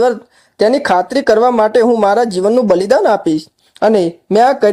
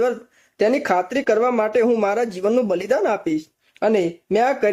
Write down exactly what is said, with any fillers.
તેની ખાતરી કરવા માટે હું મારા જીવનનું બલિદાન આપીશ અને મેં આ